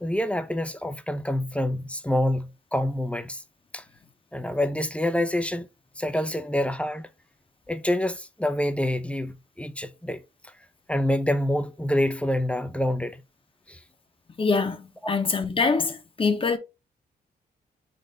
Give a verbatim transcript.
Real happiness often comes from small, calm moments. And uh, when this realization settles in their heart, it changes the way they live each day and make them more grateful and uh, grounded. Yeah, and sometimes people